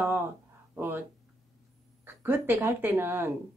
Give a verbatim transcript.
어, 그때 갈 때는